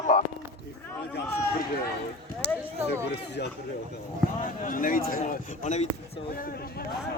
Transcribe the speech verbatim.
Ona víc, ona víc, co?